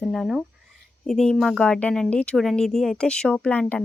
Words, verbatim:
చూపిస్తున్నాను. ఇది మా గార్డెన్ అండి. చూడండి ఇది అయితే షో ప్లాంట్ అన్నమాట.